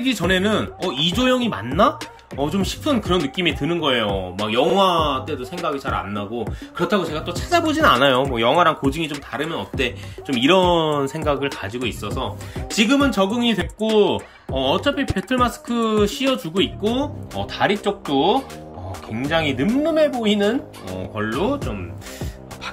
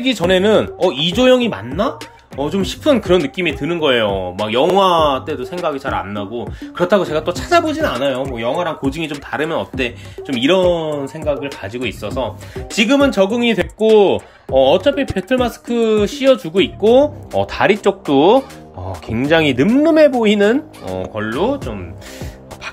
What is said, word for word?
기 전에는 어 이조영이 맞나? 어 좀 싶은 그런 느낌이 드는 거예요. 막 영화 때도 생각이 잘 안 나고, 그렇다고 제가 또 찾아보진 않아요. 뭐 영화랑 고증이 좀 다르면 어때? 좀 이런 생각을 가지고 있어서 지금은 적응이 됐고, 어, 어차피 배틀마스크 씌워주고 있고, 어, 다리 쪽도 어, 굉장히 늠름해 보이는 어, 걸로 좀